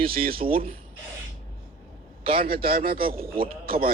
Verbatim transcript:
สี่สิบการกระจายนั้นก็ขดเข้ามา